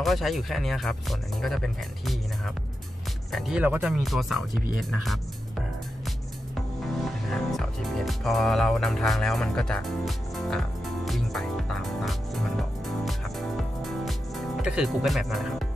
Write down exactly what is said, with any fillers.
ก็ใช้อยู่แค่นี้ครับส่วนอันนี้ก็จะเป็นแผนที่นะครับแผนที่เราก็จะมีตัวเสา จี พี เอส นะครับนะเสา จี พี เอส พอเรานำทางแล้วมันก็จะวิ่งไปตามตามที่มันบอกครับก็คือ Google Map มาแล้วครับ